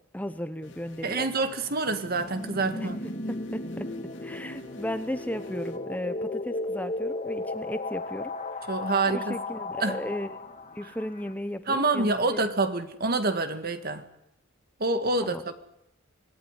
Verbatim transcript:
hazırlıyor, gönderiyor. En zor kısmı orası zaten, kızartma. Ben de şey yapıyorum, e, patates kızartıyorum ve içine et yapıyorum. Çok O harikasın. şekilde e, bir fırın yemeği yapıyorum. Tamam ya, Yanına o da da kabul. Ona da varım Beyda. O, o da tamam. kabul.